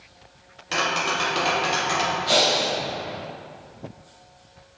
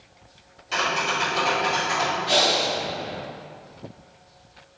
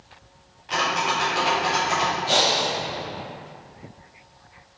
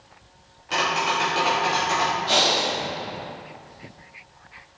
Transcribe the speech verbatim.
(no speech)